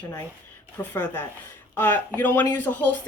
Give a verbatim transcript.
and I prefer that. Uh, you don't want to use a whole stick.